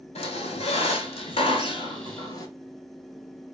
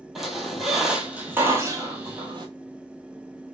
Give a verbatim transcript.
(no speech)